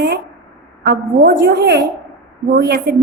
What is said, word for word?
अब वो जो है वो ऐसे